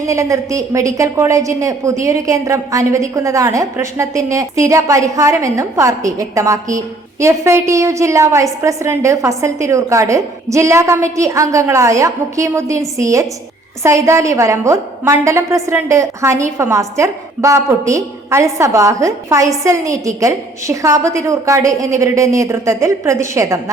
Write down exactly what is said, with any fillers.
നിലനിർത്തി മെഡിക്കൽ കോളേജിന് പുതിയൊരു കേന്ദ്രം അനുവദിക്കുന്നതാണ് പ്രശ്നത്തിന് സ്ഥിര പരിഹാരമെന്നും പാർട്ടി വ്യക്തമാക്കി. എഫ് ഐ ടി യു ജില്ലാ വൈസ് പ്രസിഡന്റ് ഫസൽ തിരൂർക്കാട്, ജില്ലാ കമ്മിറ്റി അംഗങ്ങളായ മുഖീമുദ്ദീൻ സി എച്ച്, സൈദാലി വലമ്പൂർ, മണ്ഡലം പ്രസിഡന്റ് ഹനീഫ മാസ്റ്റർ, ബാപ്പുട്ടി, അൽ സബാഹ്, ഫൈസൽ നീറ്റിക്കൽ, ഷിഹാബ് തിരൂർക്കാട് എന്നിവരുടെ നേതൃത്വത്തിൽ പ്രതിഷേധം